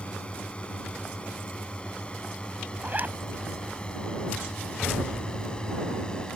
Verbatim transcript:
(no speech)